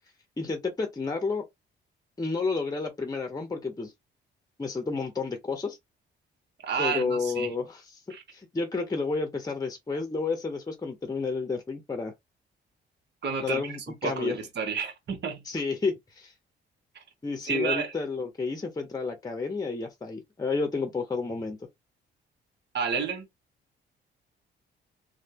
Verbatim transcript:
Intenté platinarlo, no lo logré a la primera run porque pues me saltó un montón de cosas, Ah, no, sí. pero yo creo que lo voy a empezar después, lo voy a hacer después cuando termine el Elden Ring para, Cuando para dar un, termines un un poco de cambio. la historia. Sí, sí, Sí, sí, no, ahorita lo que hice fue entrar a la academia y ya está ahí. Ahora yo lo tengo pausado un momento. al Elden.